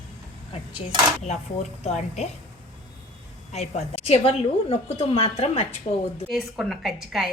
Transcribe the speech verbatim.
Cut చేసి ఇలా ఫోర్క్తో అంటే అయిపోద్ది. చివర్లు నొక్కుతూ మాత్రం మర్చిపోవద్దు. వేసుకున్న కజ్జికాయ